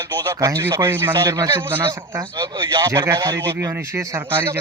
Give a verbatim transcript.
कहीं भी कोई मंदिर मस्जिद बना सकता है। जगह खरीदी भी होनी चाहिए सरकारी।